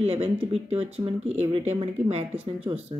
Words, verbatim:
Eleventh bit వచ్చి మనకి every time మనకి మ్యాట్రిక్స్ నుంచి వస్తుంది.